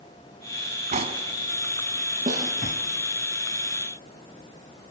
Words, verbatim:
(no speech)